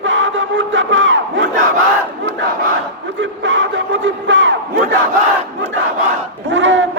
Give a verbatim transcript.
মুজিববাদ মুজিববাদ মুজিববাদ মুজিববাদ মুজিববাদ মুজিববাদ